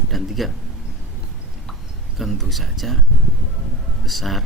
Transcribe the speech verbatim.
dan tiga. Tentu saja besar